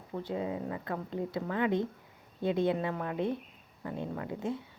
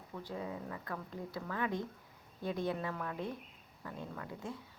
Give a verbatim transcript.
ಪೂಜೆಯನ್ನು ಕಂಪ್ಲೀಟ್ ಮಾಡಿ ಎಡೆಯನ್ನು ಮಾಡಿ ನಾನೇನು ಮಾಡಿದ್ದೆ